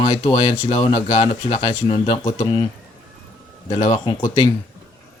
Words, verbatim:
Mga ito, ayan sila o, naghahanap sila kaya sinundan ko tong dalawa kong kuting.